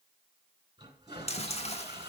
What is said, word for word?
(no speech)